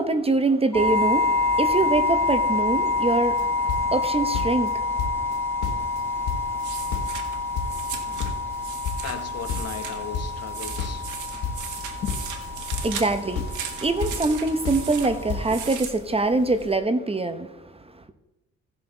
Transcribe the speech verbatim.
happen during the day, you know. If you wake up at noon, your options shrink. That's what night owls struggles. Exactly. Even something simple like a haircut is a challenge at eleven p m.